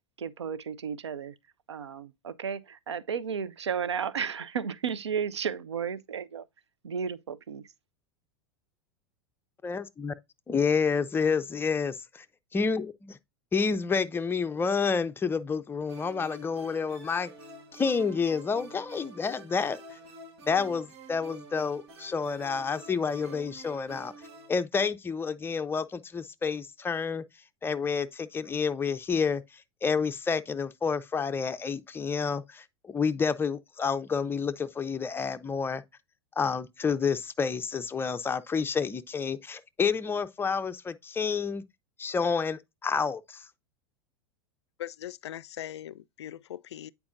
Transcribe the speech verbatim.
give poetry to each other. Um, okay, uh, thank you showing out. I appreciate your voice and your beautiful piece. That's nice. Yes, yes, yes. He he's making me run to the book room. I'm about to go over there where my king is. Okay, that that that was that was dope. Showing out. I see why your name's showing out. And thank you again. Welcome to the space. Turn that red ticket in. We're here every second and fourth Friday at eight p.m. We definitely I'm gonna be looking for you to add more um, to this space as well. So I appreciate you, King. Any more flowers for King showing out? I was just gonna say, beautiful piece.